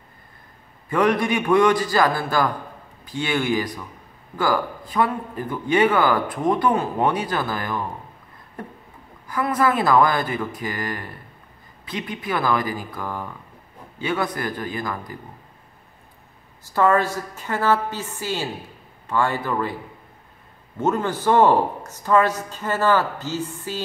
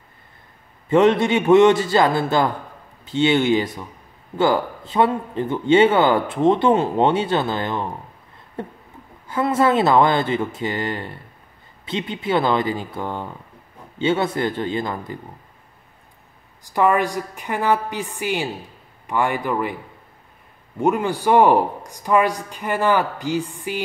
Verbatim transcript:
별들이 보여지지 않는다. 비에 의해서. 그러니까 현 얘가 조동 원이잖아요. 항상이 나와야죠. 이렇게 비피피가 나와야 되니까 얘가 써야죠. 얘는 안 되고. Stars cannot be seen by the rain. 모르면 써. Stars cannot be seen